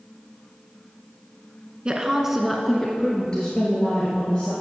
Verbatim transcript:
Yet Hans did not think it prudent to spend the night upon the side